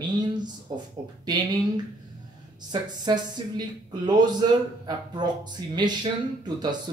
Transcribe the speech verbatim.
means of obtaining successively closer approximation to the solution.